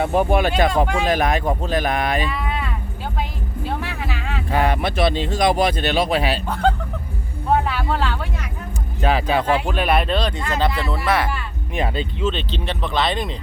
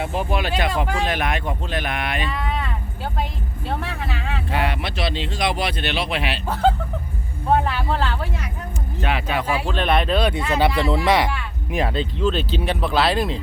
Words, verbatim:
บ่บ่ละจ้าขอบคุณหลายๆขอบคุณหลายๆเดี๋ยวไปเดี๋ยวมาหาอาหารครับมาจอดนี่คือเอาบ่จะได้ล็อกไว้ให้บ่ลาบ่ลาบ่อยากทั้งคนนี้จ้าจ้าขอบคุณหลายๆเด้อที่สนับสนุนมาเนี่ยได้อยู่ได้กินกันบักหลายนึงนี่